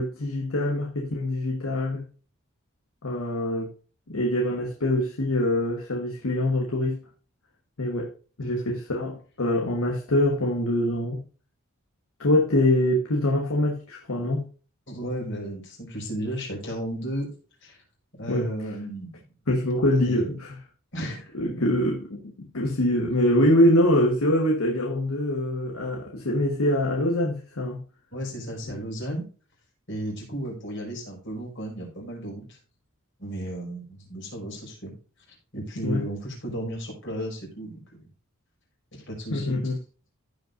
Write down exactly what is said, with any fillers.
digital, marketing digital, heu et il y avait un aspect aussi, heu, service client dans le tourisme. Et ouais, j'ai fait ça, heu, en master pendant deux ans. Toi, tu es plus dans l'informatique, je crois, non? Ouais, bah, de toute façon que je sais déjà, je suis à quarante-deux. Ouais, Hem, je me redis, heu heu, que que c'est, heu mais oui, oui, non, heu, c'est vrai, ouais, tu es à quarante-deux, heu, à c'est mais c'est à Lausanne, c'est ça, hein? Ouais, c'est ça, c'est à Lausanne et du coup, ouais, pour y aller, c'est un peu long quand même, il y a pas mal de routes, mais heu, mais ça va, ça se fait et puis, Ouais. heu, en plus, je peux dormir sur place et tout, donc heu, y a pas de Mmh, souci. mmh mh.